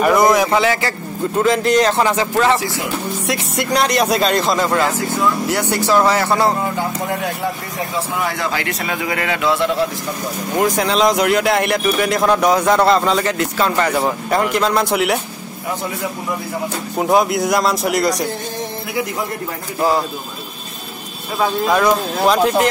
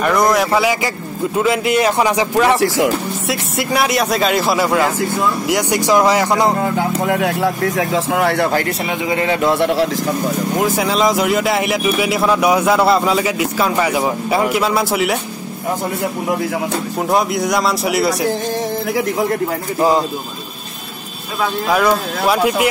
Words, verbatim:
আৰু এফালে two twenty এখন আছে পুৰা ছিক্স চিকনা দি আছে গাড়ীখনে পুৰা ডি এছ ছিক্সৰ হয় এখনৰ দাম ক'লে এক লাখ বিশ এক দহ মানৰ আহি যাব ভাইটি চেনেলৰ যোগেদি দহ হাজাৰ টকা ডিছকাউণ্ট পাই যাব মোৰ চেনেলৰ জৰিয়তে আহিলে টু টুৱেণ্টি খনত দহ হাজাৰ টকা আপোনালোকে ডিছকাউণ্ট পাই যাব এখন কিমান মান চলিলে চলিছে পোন্ধৰ বিশ হাজাৰ মান পোন্ধৰ বিশ হাজাৰ মান চলি গৈছে এনেকে দীঘলকে দিবা এনেকে দীঘলকে দিব আৰু ওৱান ফিফটি